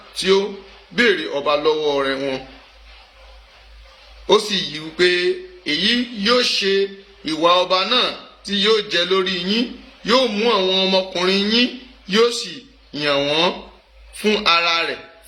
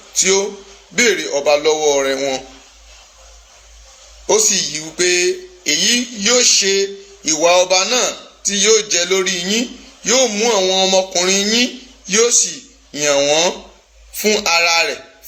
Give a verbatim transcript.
tí ó béèrè ọba lọ́wọ́ rẹ̀ wọn. Ó sì yí wípé èyí yóò ṣe ìwà ọba náà tí yóò jẹ lórí yín, yóò mú àwọn ọmọkùnrin yín, yóò sì yàn wọ́n fún ara rẹ̀